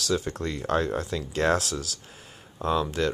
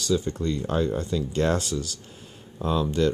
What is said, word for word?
specifically, I, I think gases um, that